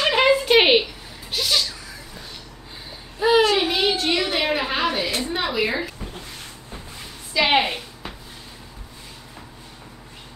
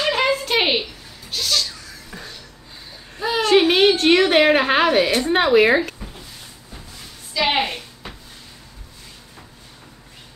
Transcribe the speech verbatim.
hesitate. She needs you there to have it. Isn't that weird? Stay.